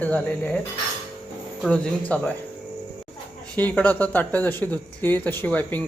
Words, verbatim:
झालेले आहेत, क्लोजिंग चालू आहे. ही इकडं आता ताटं जशी धुतली तशी वायपिंग